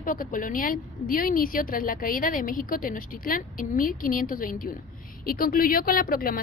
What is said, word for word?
La época colonial dio inicio tras la caída de México Tenochtitlán en mil quinientos veintiuno y concluyó con la proclamación